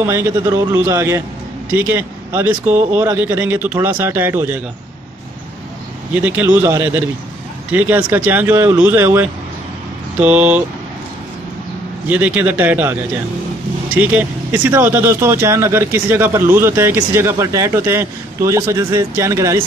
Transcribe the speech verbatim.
घुमाएंगे तो इधर और लूज आ गया, ठीक है। अब इसको और आगे करेंगे तो थोड़ा सा टाइट हो जाएगा। ये देखें लूज आ रहा है इधर भी, ठीक है। इसका चैन जो है वो लूज है हुआ है, तो ये देखें इधर टाइट आ गया चैन, ठीक है। इसी तरह होता है दोस्तों, चैन अगर किसी जगह पर लूज होता है, किसी जगह पर टाइट होते हैं, तो जिस वजह से चैन गरारी